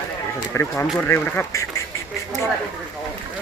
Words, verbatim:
เราจะไปดูความรวดเร็วนะครับ